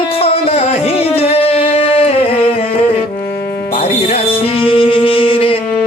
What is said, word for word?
ନାହିଁ ଯେ ବାରିରାସି